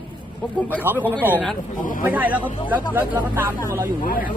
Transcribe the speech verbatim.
ผมผมไปเขาเป็นคนมาส่งไม่ใช่แล้วเขาแล้วแล้วแล้วก็ตามตัวเราอยู่ด้วย